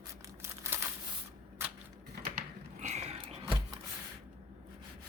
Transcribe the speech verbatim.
Ayan.